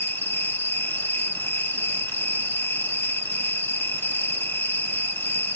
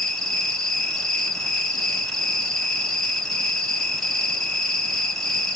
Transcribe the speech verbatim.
(no speech)